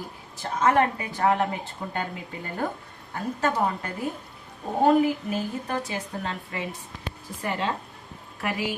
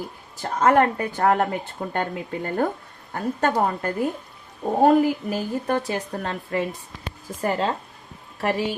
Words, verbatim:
చాలా అంటే చాలా మెచ్చుకుంటారు మీ పిల్లలు, అంత బాగుంటుంది. ఓన్లీ నెయ్యితో చేస్తున్నాను ఫ్రెండ్స్. చూసారా కర్రీ